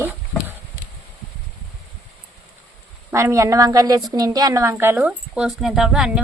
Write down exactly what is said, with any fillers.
మనం ఎన్న వంకాయలు తెచ్చుకుని ఉంటే అన్న వంకాయలు కోసుకునేటప్పుడు అన్ని